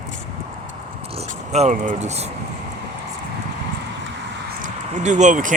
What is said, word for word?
I don't know, just we do what we can.